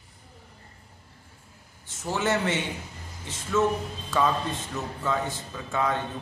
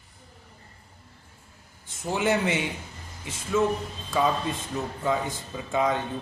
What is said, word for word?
सोलहवें श्लोक काव्य श्लोक का इस प्रकार